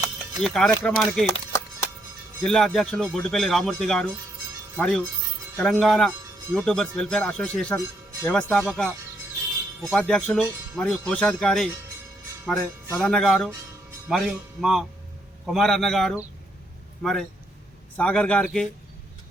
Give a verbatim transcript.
ఈ కార్యక్రమానికి జిల్లా అధ్యక్షులు బొడ్డుపల్లి రామూర్తి గారు మరియు తెలంగాణ యూట్యూబర్స్ వెల్ఫేర్ అసోసియేషన్ వ్యవస్థాపక ఉపాధ్యక్షులు మరియు కోశాధికారి మరి సదన్న గారు మరియు మా కుమారన్న గారు మరి సాగర్ గారికి